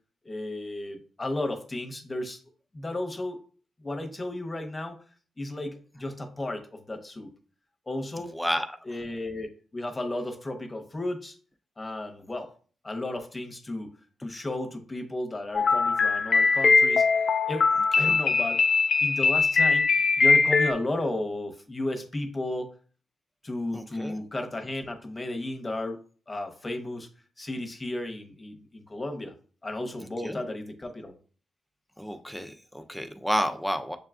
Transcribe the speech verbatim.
uh, a lot of things. There's that also. What I tell you right now is like just a part of that soup. Also, Wow. uh, we have a lot of tropical fruits and well, a lot of things to to show to people that are coming from other countries. Ev- I don't know, but in the last time there are coming a lot of U S people to Okay. to Cartagena, to Medellin, that are uh, famous cities here in, in, in Colombia, and also Okay. Bogota, that is the capital. Okay. Okay. Wow. Wow. Wow.